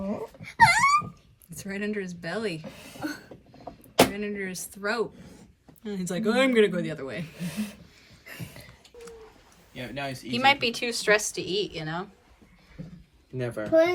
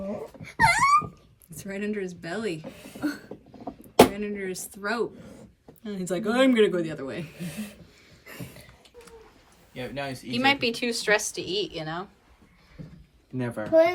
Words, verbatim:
It's right under his belly. Right under his throat. And he's like, oh, I'm gonna go the other way. Yeah, now he's eating. He might be too stressed to eat, you know? Never.